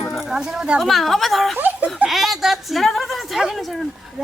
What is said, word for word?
ও মা ও মা ধরো হ্যাঁ যাচ্ছি